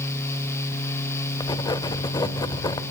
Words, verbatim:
(no speech)